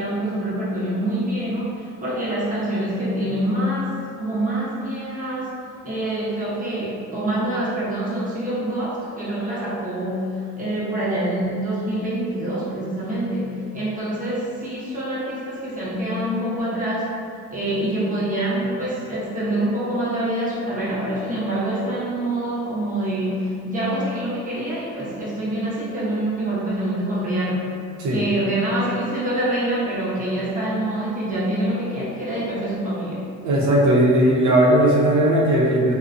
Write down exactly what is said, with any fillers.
algo que es un repertorio muy viejo, porque las canciones que tienen más, como más viejas, eh, creo que, o más nuevas, perdón, son City of God, que creo que la sacó eh, por allá en dos mil veintidós precisamente. Entonces, sí son artistas que se han quedado un poco atrás eh, y que podrían pues extender un poco más la vida de su carrera, pero sin embargo está en un modo como de ya conseguí lo que quería y pues estoy bien así, que es lo mismo que igual precisamente con Rihanna. Sí. Que Rihanna va a seguir siendo la reina, pero que ella está en un modo en que ya tiene lo que quiere, que dedicarse a su familia. Exacto, y, y ahora que dice Ariana, que, que